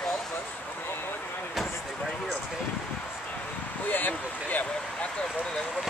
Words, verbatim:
All of us. Stay right here, okay? Oh yeah, okay. Yeah, after I voted, everybody